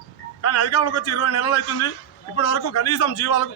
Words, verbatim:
కానీ అధికారంలోకి వచ్చి ఇరవై నెలలు అవుతుంది, ఇప్పటి వరకు కనీసం జీవాలకు